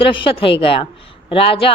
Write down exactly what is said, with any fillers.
દ્રશ્ય થઈ ગયા. રાજા